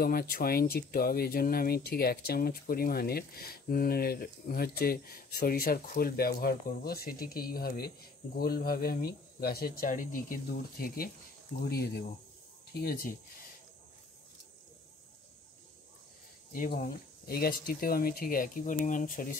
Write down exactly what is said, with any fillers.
আমার ছয় ইঞ্চির টব, এই জন্য আমি ঠিক এক চামচ পরিমাণের হচ্ছে সরিষার খোল ব্যবহার করব। সেটিকে এইভাবে গোলভাবে আমি গাছের চারিদিকে দূর থেকে ঘুরিয়ে দেব, ঠিক আছে। এবং এই গাছটিতেও আমি ঠিক একই পরিমাণ সরিষা